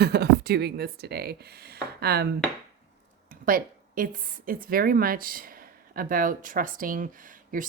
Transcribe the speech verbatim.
of doing this today. Um, but it's, it's very much about trusting your